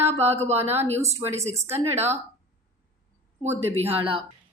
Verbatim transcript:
ಭಾಗವಾನ news twenty six Kannada Muddebihal.